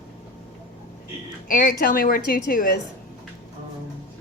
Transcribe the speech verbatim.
Eric, tell me where two two is.